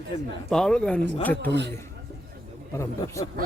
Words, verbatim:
바울간 우체통이 아름답습니다.